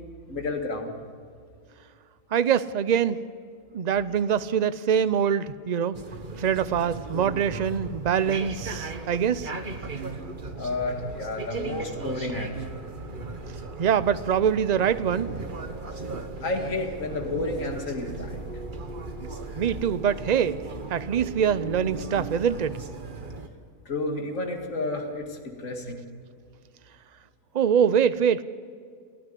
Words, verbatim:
middle ground. I guess again that brings us to that same old, you know, thread of ours: moderation, balance. I guess. Uh, yeah, the most boring answer. Yeah, but probably the right one. I hate when the boring answer is right. Me too, but hey, at least we are learning stuff, isn't it? True, even if uh, it's depressing. Oh, oh, wait, wait.